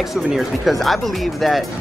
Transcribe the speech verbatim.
Souvenirs, because I believe that